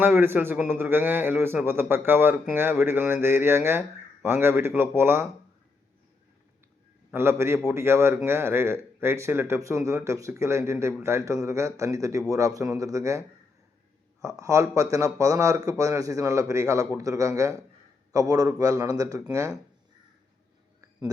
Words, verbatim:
வீடு சேல்ஸ் கொண்டு வந்திருக்காங்க. எலிவேஷன் பார்த்தா பக்காவாக இருக்குங்க. வீடுகள் இந்த ஏரியாங்க. வாங்க வீட்டுக்குள்ளே போகலாம். நல்லா பெரிய போட்டிக்காவாக இருக்குங்க. ரை ரைட் சைடில் டெப்ஸ் வந்துருங்க. டெப்ஸுக்கு எல்லாம் இண்டியன் டைப் டாய்லெட் வந்துருங்க. தண்ணி தட்டி போகிற ஆப்ஷன் வந்துருதுங்க. ஹால் பார்த்தீங்கன்னா பதினாறுக்கு பதினேழு சைஸ் நல்ல பெரிய ஹாலாக கொடுத்துருக்காங்க. கபோர்டு ஒர்க் வேலை நடந்துகிட்ருக்குங்க.